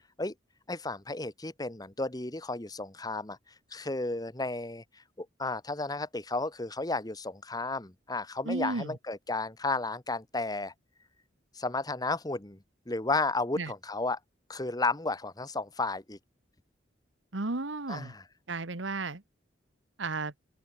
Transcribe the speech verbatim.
เฮ้ย ไอ้ฝั่งพระเอกที่เป็นเหมือนตัวดีที่คอยหยุดสงครามอะ คือใน อุ อ่า ทัศนคติเขา ก็คือเขาอยากหยุดสงคราม อา เขาอไม่อยากให้มันืม เกิดการฆ่าร้างกัน แต่สมรรถนะหุ่น หรือว่าอาวุธค่ขะ องเขาอะ คือล้ำกว่าของทั้ง สอง ฝ่ายอีก อ๋อ อา กลายเป็นว่า อ่า